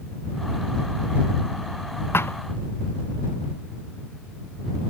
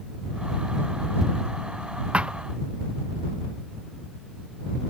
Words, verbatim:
(no speech)